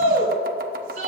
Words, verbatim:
(no speech)